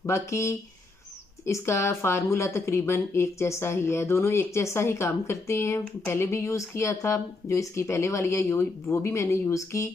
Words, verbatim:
बाकी इसका फार्मूला तकरीबन एक जैसा ही है, दोनों एक जैसा ही काम करते हैं। पहले भी यूज़ किया था, जो इसकी पहले वाली है यो वो भी मैंने यूज़ की,